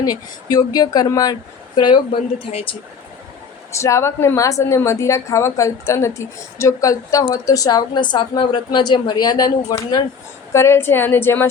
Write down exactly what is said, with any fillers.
અને યોગ્ય કર્મમાં પ્રયોગ બંધ થાય છે. શ્રાવકને માંસ અને મદિરા ખાવા કલ્પતા નથી. જો કલ્પતા હોત તો શ્રાવકના સાતમા વ્રતમાં જે મર્યાદાનું વર્ણન કરેલ છે અને જેમાં